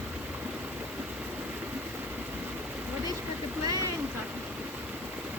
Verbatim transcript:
Водичка тепленька.